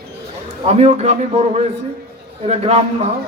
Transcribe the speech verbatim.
আমিও গ্রামে বড় হয়েছি, এটা গ্রাম না,